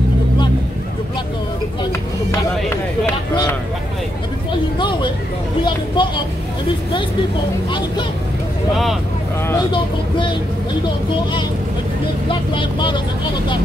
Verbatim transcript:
The black, the black, uh, the black, the black, hey, hey, the black plate. Uh, and before you know it, we have the bottom, and these base people are the top. Uh, uh, then you don't complain, and you don't go out and create Black Lives Matter and all of that.